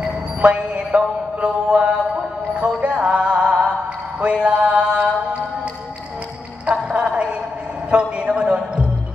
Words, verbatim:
ไม่ต้องกลัวคนเขาด่าเวลาตายโชคดีนะพดล